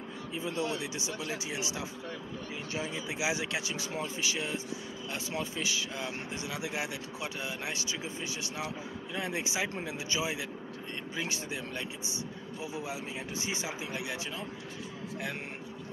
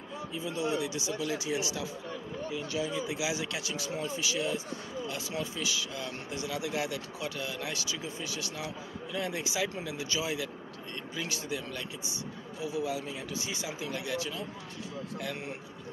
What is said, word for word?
even though with their disability and stuff, they're enjoying it. The guys are catching small fishes, uh, small fish. Um, there's another guy that caught a nice triggerfish just now. You know, and the excitement and the joy that it brings to them, like it's overwhelming. And to see something like that, you know, and